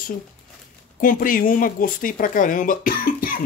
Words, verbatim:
Comprei uma, gostei pra caramba.